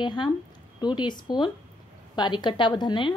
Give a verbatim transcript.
हम two teaspoon बारीक कटा हुआ धनिया